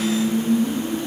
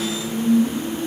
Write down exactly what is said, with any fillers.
(no speech)